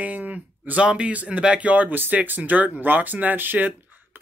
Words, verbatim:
zombies in the backyard with sticks and dirt and rocks and that shit.